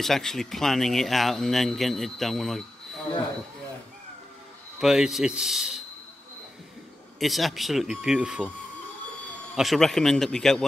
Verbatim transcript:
It's actually planning it out and then getting it done when I. Yeah, yeah. But it's it's it's absolutely beautiful. I shall recommend that we get one.